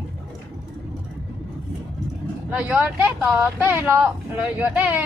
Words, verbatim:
Lo yo te to te lo lo yo te